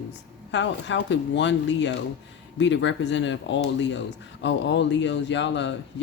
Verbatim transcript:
How how could one Leo be the representative of all Leos? Oh, all Leos, y'all are